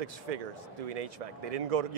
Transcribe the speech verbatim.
six figures doing H V A C. They didn't go to